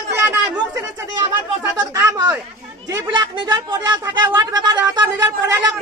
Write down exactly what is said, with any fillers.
মোক চিনি চিনি আমাৰ পঞ্চায়তত কাম হয় যিবিলাক নিজৰ পৰিয়াল থাকে ৱাৰ্ড মেম্বাৰ সিহঁতৰ নিজৰ পৰিয়ালক